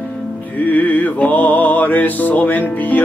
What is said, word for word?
Du var som en björn